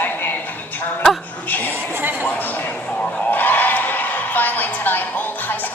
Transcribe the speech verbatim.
And to determine the true champion. Finally tonight, Old High School.